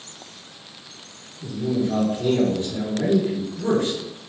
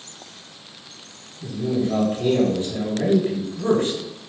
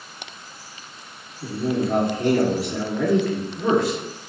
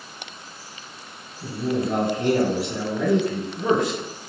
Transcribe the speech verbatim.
The volcano is now ready to burst.